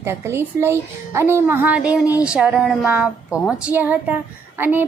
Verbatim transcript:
તકલીફ લઈ અને મહાદેવની શરણમાં પહોંચ્યા હતા અને